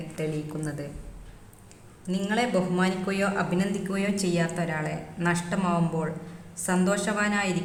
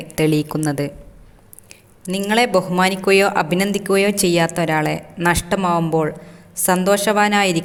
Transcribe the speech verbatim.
തെളിയിക്കുന്നത്. നിങ്ങളെ ബഹുമാനിക്കുകയോ അഭിനന്ദിക്കുകയോ ചെയ്യാത്ത ഒരാളെ നഷ്ടമാവുമ്പോൾ സന്തോഷവാനായിരിക്കും